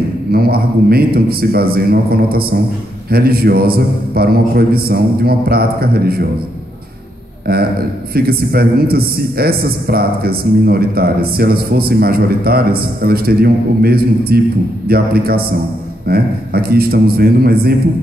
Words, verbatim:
não argumentam que se baseiam numa conotação religiosa para uma proibição de uma prática religiosa. É, fica-se pergunta se essas práticas minoritárias, se elas fossem majoritárias, elas teriam o mesmo tipo de aplicação, né? Aqui estamos vendo um exemplo